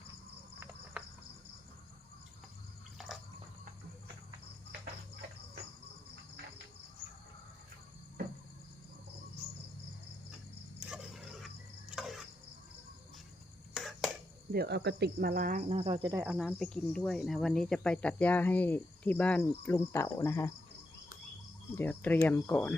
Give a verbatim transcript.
เดี๋ยวเอากระติกมาล้างนะเราจะได้เอาน้ำไปกินด้วยนะวันนี้จะไปตัดหญ้าให้ที่บ้านลุงเต่านะคะเดี๋ยวเตรียมก่อน